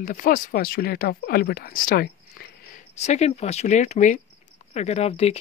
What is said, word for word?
the first postulate of Albert Einstein. Second postulate में अगर आप देखें